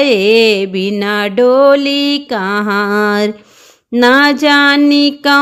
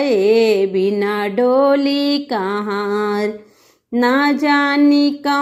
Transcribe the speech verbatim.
बिना डोली कहाँ, ना जानी कहाँ